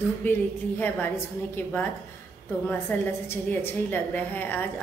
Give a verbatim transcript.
धूप भी निकली है बारिश होने के बाद, तो माशाल्लाह से चलिए अच्छा ही लग रहा है आज।